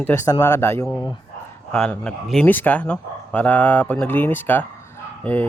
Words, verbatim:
Interestan mga kada, yung uh, naglinis ka, no? Para pag naglinis ka, eh,